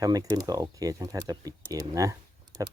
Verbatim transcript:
ถ้าไม่ขึ้นก็โอเคฉันแค่จะปิดเกมนะ